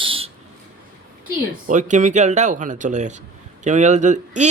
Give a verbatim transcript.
কি ওই কেমিক্যালটা ওখানে চলে গেছে কেমিক্যাল যদি